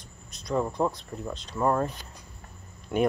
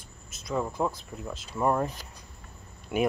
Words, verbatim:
It's twelve o'clock, so pretty much tomorrow. Nearly.